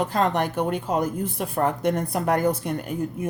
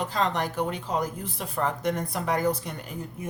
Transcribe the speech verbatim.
kind of like a, what do you call it, usufruct, and then somebody else can you, you